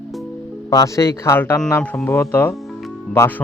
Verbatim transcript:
পাশেই খালটার নাম সম্ভবত বাসন